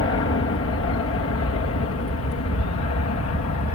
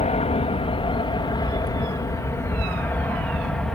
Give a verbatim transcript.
(no speech)